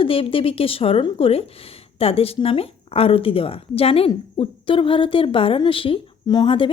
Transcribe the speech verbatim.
দেবদেবীকে স্মরণ করে তাদের নামে আরতি দেওয়া। জানেন, উত্তর ভারতের বারাণসী মহাদেবের